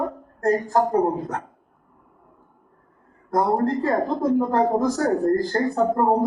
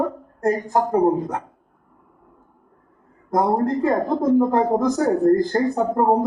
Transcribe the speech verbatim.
এই ছাত্র বন্ধুরা। আওয়ামী লীগকে এত তুল্যতা করেছে যে সেই ছাত্র বন্ধু